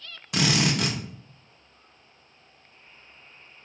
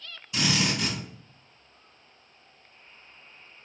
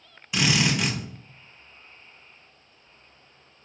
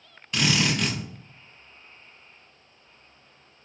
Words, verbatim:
(no speech)